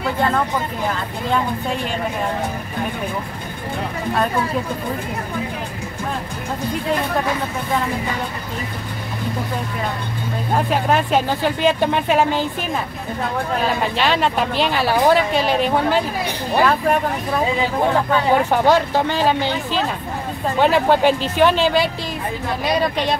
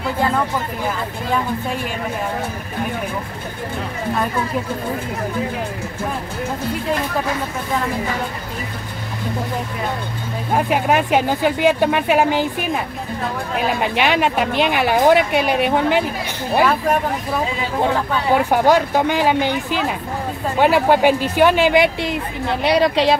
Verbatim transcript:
Pues ya no, porque tenía a José y él me regaló, me pegó. A ver con quién te fuiste. Bueno, no sé si te está pidiendo perdóname todo lo que te hizo. Aquí te estoy esperando. Gracias, gracias. No se olvide tomarse la medicina. En la mañana también, a la hora que le dejó el médico. Por favor, tómese la medicina. Bueno, pues bendiciones, Betty, y me alegro que ya...